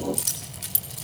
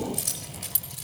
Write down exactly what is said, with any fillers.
(no speech)